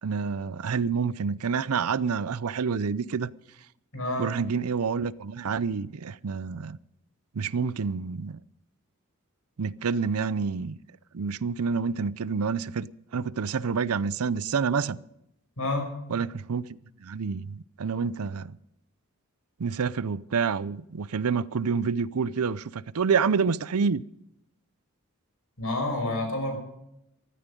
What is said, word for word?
أنا هل ممكن كان إحنا قعدنا على قهوة حلوة زي دي كده ورحنا اه. جايين إيه وأقول لك والله يا علي إحنا مش ممكن نتكلم يعني، مش ممكن أنا وأنت نتكلم لو أنا سافرت، أنا كنت بسافر وبرجع من سنة للسنة مثلا، اه. وأقول لك مش ممكن يا علي أنا وأنت نسافر وبتاع و- وأكلمك كل يوم فيديو كول كده وأشوفك، هتقول لي يا عم ده مستحيل. اه، هو يعتبر